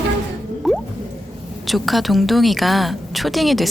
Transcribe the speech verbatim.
조카 동동이가 초딩이 됐습니다.